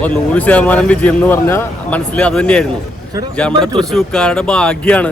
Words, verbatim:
അപ്പോൾ നൂറ് ശതമാനം വിജയം എന്ന് പറഞ്ഞാൽ മനസ്സിൽ അത് തന്നെയായിരുന്നു. നമ്മുടെ തൃശ്ശൂർക്കാരുടെ ഭാഗ്യമാണ്